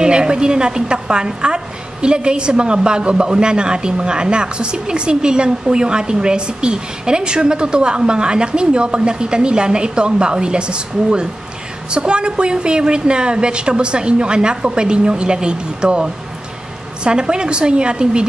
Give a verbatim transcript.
Ay pwede na nating takpan at ilagay sa mga bag o bauna ng ating mga anak. So, simpleng-simple lang po yung ating recipe. And I'm sure matutuwa ang mga anak ninyo pag nakita nila na ito ang baon nila sa school. So, kung ano po yung favorite na vegetables ng inyong anak po, pwede nyong ilagay dito. Sana po ay nagustuhan nyo yung ating video.